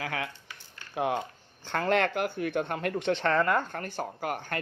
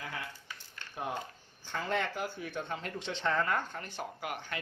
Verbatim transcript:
นะฮะก็ครั้งแรกก็คือจะทำให้ดูช้าๆนะครั้งที่สองก็ให้